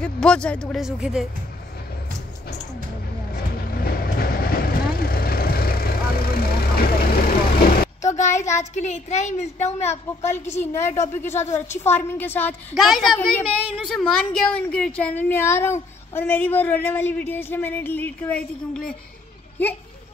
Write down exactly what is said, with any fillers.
बहुत सारे टुकड़े सूखे थे। तो गाइज आज के लिए इतना ही, मिलता हूँ मैं आपको कल किसी नए टॉपिक के साथ और अच्छी फार्मिंग के साथ। गाइज अब मैं इन्हों से मान गया हूँ, इनके चैनल में आ रहा हूँ और मेरी वो रोने वाली वीडियो इसलिए मैंने डिलीट करवाई थी क्योंकि ये